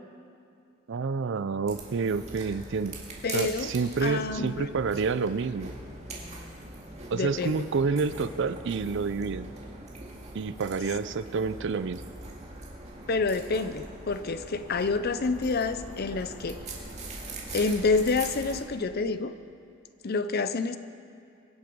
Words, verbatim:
Ah, okey, okey, entiendo. O sea, Pero, siempre am siempre pagaría lo mismo. O sea, es como Depende. cogen el total y lo dividen, y pagaría exactamente lo mismo. Pero depende, porque es que hay otras entidades en las que, en vez de hacer eso que yo te digo, lo que hacen es